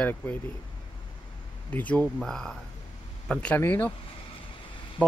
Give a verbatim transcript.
quelli di giù ma pantanino